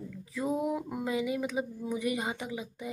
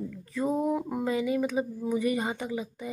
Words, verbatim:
जो मैंने मतलब मुझे जहाँ तक लगता है